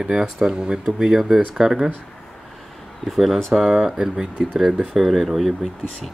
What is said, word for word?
Tiene hasta el momento un millón de descargas y fue lanzada el veintitrés de febrero, hoy es veinticinco.